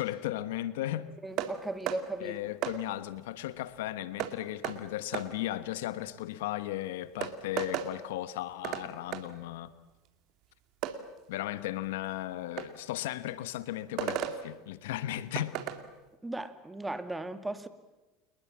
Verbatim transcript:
letteralmente. Ho capito, ho capito. E poi mi alzo, mi faccio il caffè, nel mentre che il computer si avvia, già si apre Spotify e parte qualcosa a random. Veramente non... sto sempre e costantemente con le cuffie, letteralmente. Beh, guarda, non posso